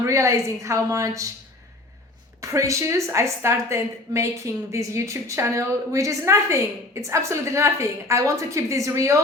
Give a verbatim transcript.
realizing how much precious I started making this YouTube channel, which is nothing. It's absolutely nothing. I want to keep this real.